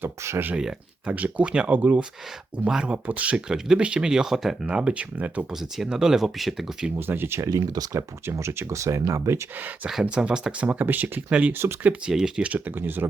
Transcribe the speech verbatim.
to przeżyje. Także Kuchnia Ogrów umarła po trzykroć. Gdybyście mieli ochotę nabyć tą pozycję, na dole w opisie tego filmu znajdziecie link do sklepu, gdzie możecie go sobie nabyć. Zachęcam Was tak samo, abyście kliknęli subskrypcję, jeśli jeszcze tego nie zrobiliście.